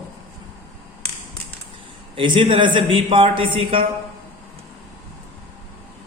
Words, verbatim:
इसी तरह से बी पार्ट इसी का,